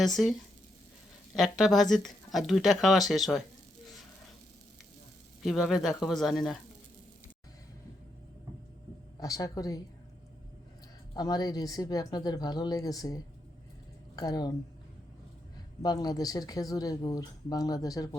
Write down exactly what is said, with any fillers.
আছি একটা ভাজি আর দুইটা খাওয়া শেষ হয় কিভাবে দেখাবো জানি না। আশা করি আমার এই রেসিপি আপনাদের ভালো লেগেছে, কারণ বাংলাদেশের খেজুরের গুড়, বাংলাদেশের